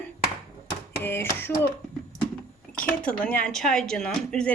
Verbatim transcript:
e, şu kettle'ın yani çaycının üzerine